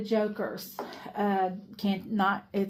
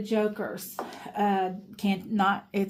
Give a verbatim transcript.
Jokers uh can't not it's